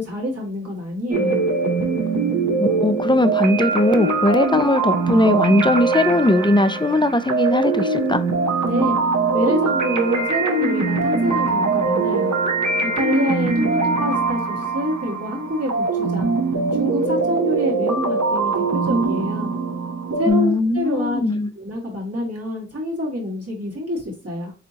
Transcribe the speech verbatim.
자리 잡는 건 아니에요. 어, 그러면 반대로 외래작물 덕분에 완전히 새로운 요리나 식문화가 생긴 사례도 있을까? 네, 외래작물로 새로운 요리가 탄생한 경우가 많아요. 이탈리아의 토마토 파스타 소스, 그리고 한국의 고추장, 중국 사천 요리의 매운맛 등이 대표적이에요. 새로운 음. 식재료와 기존 문화가 만나면 창의적인 음식이 생길 수 있어요.